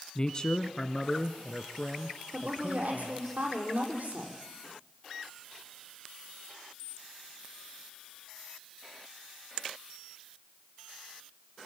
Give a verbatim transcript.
Nature, our mother, and our friend. But what do your excellent father and mother say?